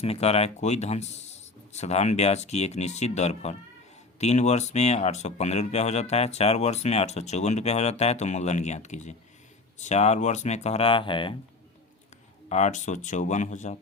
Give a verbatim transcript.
इसमें कह रहा है कोई धन साधारण ब्याज की एक निश्चित दर पर तीन वर्ष में आठ सौ पंद्रह रुपया हो जाता है, चार वर्ष में आठ सौ चौवन रुपया हो जाता है, तो मूलधन ज्ञात कीजिए। चार वर्ष में कह रहा है आठ सौ चौवन हो जाता